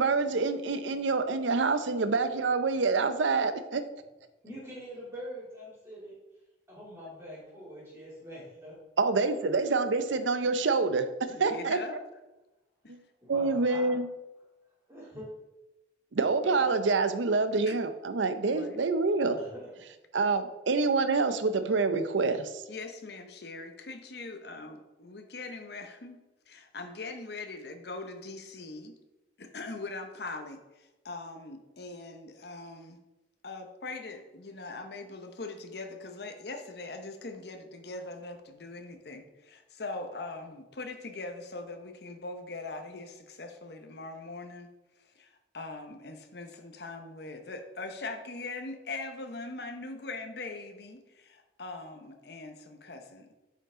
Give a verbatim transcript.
Birds in, in, in your in your house, in your backyard, where you at? Outside? You can hear the birds. I'm sitting on my back porch. Yes, ma'am. Oh, they they sound like they're sitting on your shoulder. Yeah. Wow. Amen. Don't apologize. We love to hear them. I'm like, they they real. Uh, anyone else with a prayer request? Yes, ma'am, Sherry. Could you? Um, we're getting ready. I'm getting ready to go to D C with Aunt Polly, um, and um, uh, pray that you know I'm able to put it together. Because yesterday I just couldn't get it together enough to do anything. So um, put it together so that we can both get out of here successfully tomorrow morning. Um, and spend some time with uh, Shaki and Evelyn, my new grandbaby, um, and some cousin